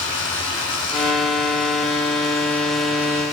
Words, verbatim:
(no speech)